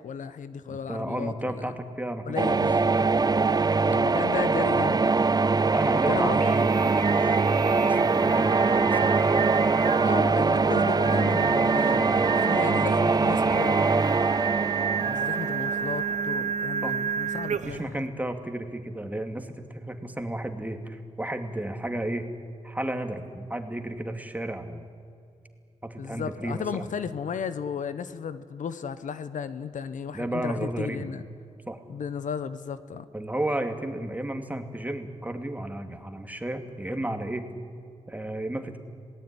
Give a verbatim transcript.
ولا هيدي ولا اه العربيات المنطقة ولا اي بتاعتك فيها مكان قليل فاضي. قوي. ده ده جري جدا. انا ده لو لسه عندي. في بالنسبة كمان في يعني زحمة المواصلات، بس زحمة المواصلات والطرق والكلام ده صح. بيكون صعب مفيش كتير. مكان تعرف تجري فيه كده، لان الناس بتفتكرك مثلا واحد ايه، واحد حاجة ايه، حالة نادرة حد يجري كده في الشارع حاطط هاند بالظبط، فري هتبقى مثلا. مختلف مميز، والناس بتبص هتلاحظ بقى ان انت يعني ايه ده واحد انت بقى محتاج نظرات تجري غريبة. هنا. صح. بنظرة بالظبط اه. فاللي هو يتم يا اما مثلا في جيم كارديو على على مشاية، يا اما على ايه، آه، يا اما في